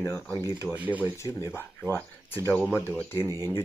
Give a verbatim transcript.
나 안기도 레고 있지 매봐. 좋아. 진짜 오마도 되는 연주